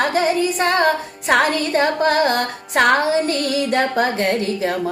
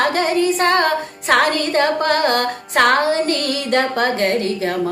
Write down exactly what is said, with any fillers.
గరి సా సాని దప సాని దప గరి గమ